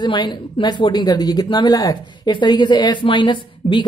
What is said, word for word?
Match fourteen कर दीजिए, कितना मिला एक्स। इस तरीके से एस माइनस बी